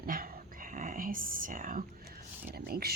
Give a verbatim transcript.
Okay, so I'm gonna make